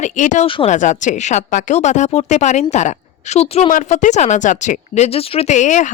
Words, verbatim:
এটাও শোনা যাচ্ছে সাত পাকেও বাধা পড়তে পারেন তারা। সূত্র মারফতে জানা যাচ্ছে রেজিস্ট্রিতে